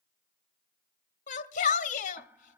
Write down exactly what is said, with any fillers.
We'll kill you!